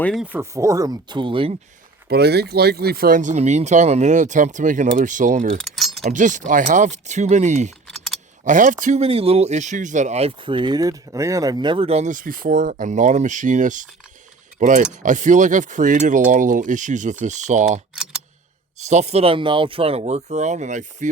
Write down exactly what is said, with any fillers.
Waiting for Fordham tooling, but I think likely, friends, in the meantime, I'm going to attempt to make another cylinder. I'm just, I have too many, I have too many little issues that I've created. And again, I've never done this before. I'm not a machinist, but I, I feel like I've created a lot of little issues with this saw. Stuff that I'm now trying to work around, and I feel